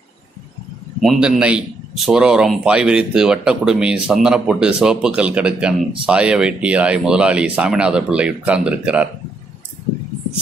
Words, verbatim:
முன்திண்ணை சுவரோரம் பாய் விரித்து வட்டக்குடுமி சந்தனப்பொட்டு சிவப்புக்கல் கடுக்கன் சாய வேட்டியராய் முதலாளி சாமிநாத பிள்ளை உட்கார்ந்திருக்கிறார்.